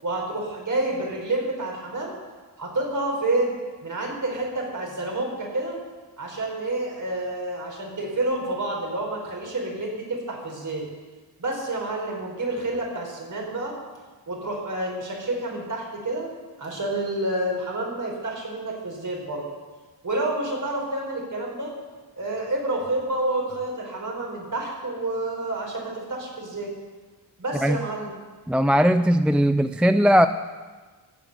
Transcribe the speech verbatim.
وهتروح جايب الرجلين بتاع الحمام حاططها فين؟ من عند الحته بتاع الزلمونكه كده عشان ايه؟ آه عشان تقفلهم في بعض، اللي هو ما تخليش الرجلين دي تفتح في الزيت. بس يا معلم، وتجيب الخله بتاع السنان بقى وتروح مشكشكها من تحت كده عشان الحمام ما يفتحش منك في الزيت برضه. ولو مش هتعرف تعمل الكلام ده، آه ابره وخيط بقى وتخيط الحمامه من تحت وعشان ما تفتحش في الزيت. بس يعني يا معلم لو ما عرفتش بالخله